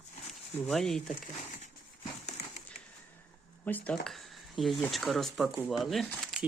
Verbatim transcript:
Буває і таке. Ось так яєчко розпакували.